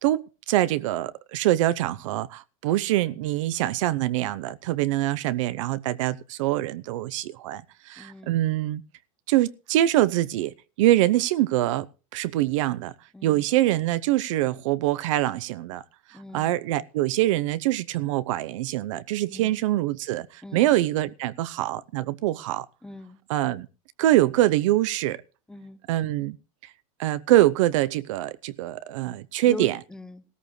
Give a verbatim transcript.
都在这个社交场合不是你想象的那样的，特别能言善辩，然后大家所有人都喜欢。嗯嗯，就是接受自己，因为人的性格是不一样的。有一嗯些人呢，就是活泼开朗型的，嗯而然有些人呢，就是沉默寡言型的，这是天嗯生如此，没嗯有一个哪个好，哪个不好，嗯呃，各有各的优势，嗯，嗯，呃，各有各的这个这个呃缺优点。嗯